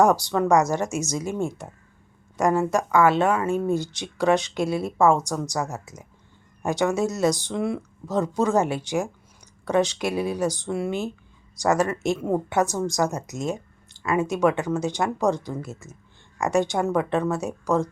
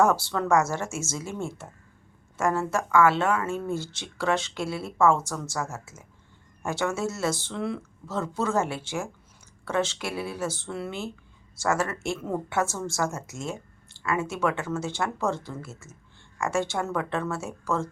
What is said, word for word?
Herbs पण बाजारात easily मिळतात. त्यानंतर आलं आणि मिरची क्रश केलेली पाव चमचा घातले. ह्याच्यामध्ये लसूण भरपूर घालायची आहे. क्रश केलेली लसूण मी साधारण एक मोठा चमचा घातली आहे आणि ती बटरमध्ये छान परतून घेतली. आता छान बटरमध्ये परत